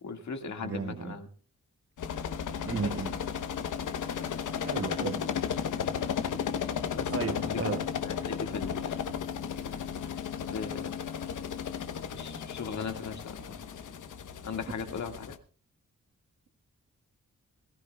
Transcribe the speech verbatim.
والفلوس الى حد ما جامد. تمام. مم. بس حلو حلو. طيب كده هتلاقي في ال- في الشغلانات اللي انا اشتغلتها. عندك حاجه تقولها ولا حاجه؟